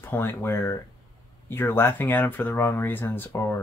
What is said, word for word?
point where you're laughing at them for the wrong reasons, or